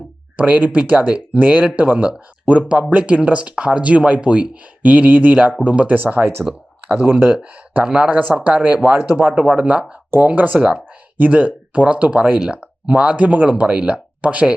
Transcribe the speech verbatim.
പ്രേരിപ്പിക്കാതെ നേരിട്ട് വന്ന് ഒരു പബ്ലിക് ഇൻട്രസ്റ്റ് ഹർജിയുമായി പോയി ഈ രീതിയിൽ ആ കുടുംബത്തെ സഹായിച്ചത്. അതുകൊണ്ട് കർണാടക സർക്കാരിനെ വാഴ്ത്തുപാട്ട് പാടുന്ന കോൺഗ്രസ്സുകാർ ഇത് പുറത്തു പറയില്ല, മാധ്യമങ്ങളും പറയില്ല. പക്ഷേ